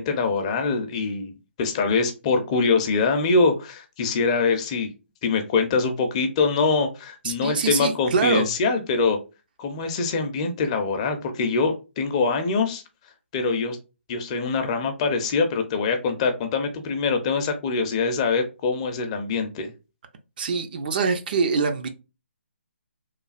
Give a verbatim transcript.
laboral y pues tal vez por curiosidad, amigo, quisiera ver si, si me cuentas un poquito, no, no Sí, el sí, tema sí, claro. confidencial, pero ¿cómo es ese ambiente laboral? Porque yo tengo años, pero yo, yo estoy en una rama parecida, pero te voy a contar, contame tú primero, tengo esa curiosidad de saber cómo es el ambiente. Sí, y vos sabés que el ambiente